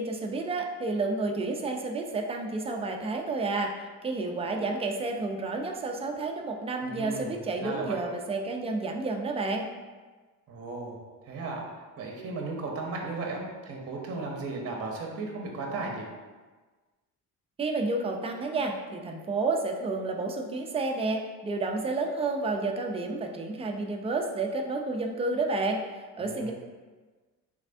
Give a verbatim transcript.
Cho xe buýt á, thì lượng người chuyển sang xe buýt sẽ tăng chỉ sau vài tháng thôi à. Cái hiệu quả giảm kẹt xe thường rõ nhất sau sáu tháng đến một năm nhờ xe buýt chạy đúng giờ và xe cá nhân giảm dần đó bạn. Khi mà nhu cầu tăng á nha, thì thành phố sẽ thường là bổ sung chuyến xe nè, điều động xe lớn hơn vào giờ cao điểm và triển khai minibus để kết nối khu dân cư đó bạn. Ở Singapore